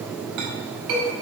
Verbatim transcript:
(no speech)